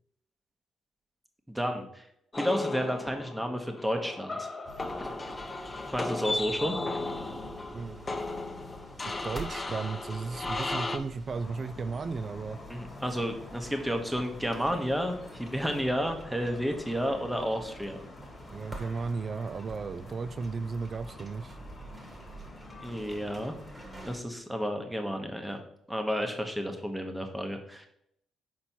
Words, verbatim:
Dann. Wie lautet der lateinische Name für Deutschland? Weißt du es auch so schon? Deutschland, das ist ein bisschen eine komische Frage, also wahrscheinlich Germanien, aber... Also, es gibt die Option Germania, Hibernia, Helvetia oder Austria. Ja, Germania, aber Deutschland in dem Sinne gab es ja nicht. Ja, das ist aber Germania, ja. Aber ich verstehe das Problem mit der Frage.